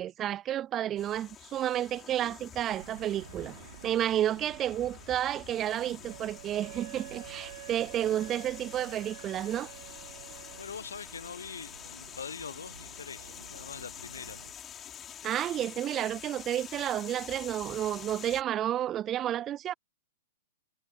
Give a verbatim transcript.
Sabes que El Padrino es sumamente clásica esa película. Me imagino que te gusta y que ya la viste porque te, te gusta ese tipo de películas, ¿no? Pero vos sabés que no vi Padrino dos y tres, nada más la primera. Ay, ese milagro que no te viste la dos y la tres, no, no, no te llamaron, no te llamó la atención.